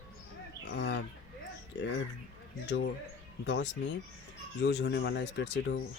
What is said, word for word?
जो डॉस में यूज होने वाला स्प्रेडशीट हो